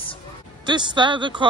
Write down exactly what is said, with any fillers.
This there the car.